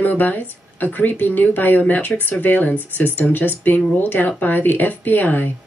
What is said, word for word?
Mobize, a creepy new biometric surveillance system just being rolled out by the F B I.